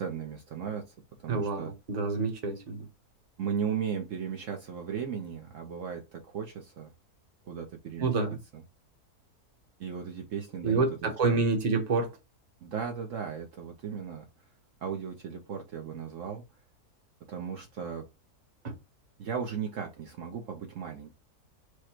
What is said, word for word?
ценными становятся, потому что Вау, да, замечательно. мы не умеем перемещаться во времени, а бывает так хочется куда-то Ну да. перемещаться. И вот эти песни И дают вот этот такой мини-телепорт. Да-да-да, это вот именно аудиотелепорт я бы назвал, потому что я уже никак не смогу побыть маленьким.